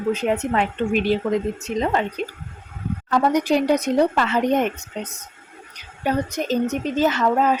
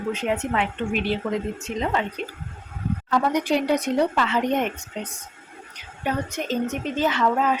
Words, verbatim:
বসে আছি, মা একটু ভিডিও করে দিচ্ছিল আর কি। আমাদের ট্রেনটা ছিল পাহাড়িয়া এক্সপ্রেস। এটা হচ্ছে এনজেপি দিয়ে হাওড়া